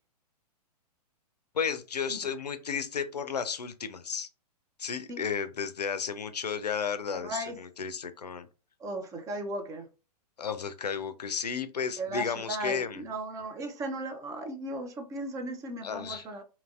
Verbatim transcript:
Pues yo estoy muy triste por las últimas. Sí, Sí, eh, desde hace mucho ya la verdad estoy muy Rise triste con of Skywalker. Of the Skywalker. Sí, The pues Last digamos que Night. mm, No, no, esa no la. Ay, Dios, yo pienso en eso y me pongo a ah, llorar.